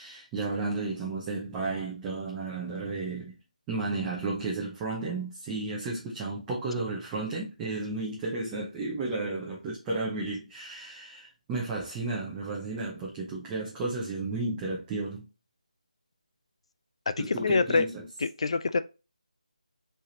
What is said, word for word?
Ya hablando, digamos, de Python, hablando de manejar lo que es el frontend, si has escuchado un poco sobre el frontend, es muy interesante y pues la verdad, pues para mí me fascina, me fascina porque tú creas cosas y es muy interactivo. ¿A ti ¿Tú, qué tú qué te atre- qué, piensas? qué es lo que te